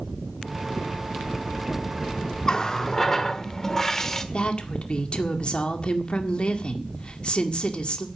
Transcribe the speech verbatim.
That would be to absolve him from living, since it is